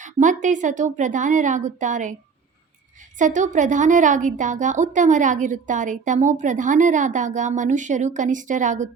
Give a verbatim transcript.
ಮತ್ತೆ ಸತೋಪ್ರಧಾನರಾಗುತ್ತಾರೆ. ಸತೋಪ್ರಧಾನರಾಗಿದ್ದಾಗ ಉತ್ತಮರಾಗಿರುತ್ತಾರೆ. ತಮೋಪ್ರಧಾನರಾದಾಗ ಮನುಷ್ಯರು ಕನಿಷ್ಠರಾಗುತ್ತಾರೆ.